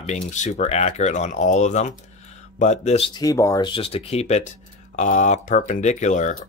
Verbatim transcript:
being super accurate on all of them. But this T-bar is just to keep it uh, perpendicular